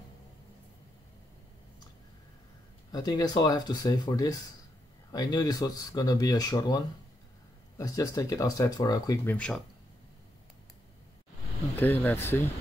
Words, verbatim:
I think that's all I have to say for this. I knew this was gonna be a short one. Let's just take it outside for a quick beam shot. Okay, let's see.